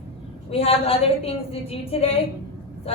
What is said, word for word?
We have other things to do today.